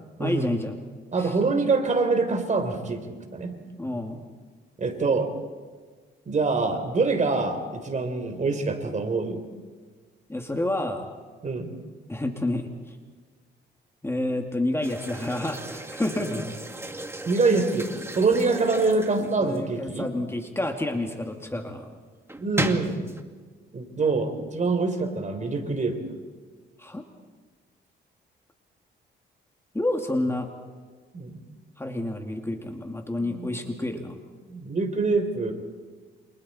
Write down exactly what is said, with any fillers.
あ、いいじゃんいいじゃん。あとほろ苦カラメルカスタードのケーキもしたね。うん。えっとじゃあどれが一番美味しかったと思う？いやそれはうんえっとねえー、っと苦いやつだから苦いやつ、ほろ苦カラメルカスタードのケーキ、カスタードのケーキかティラミスかどっちかかな。うん。どう？一番美味しかったのはミルクレープ。は？ようそんな腹減りながらミルクレープなんかまともに美味しく食えるな。ミルクレープ